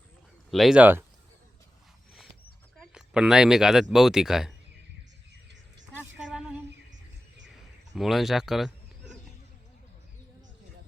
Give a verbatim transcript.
લઈ જાવ પણ નહીં મેં આદત બહુ તીખાય મૂળાનું શાક કરે